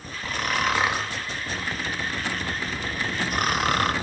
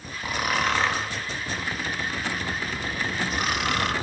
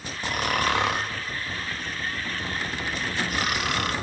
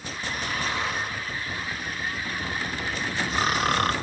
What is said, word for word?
(no speech)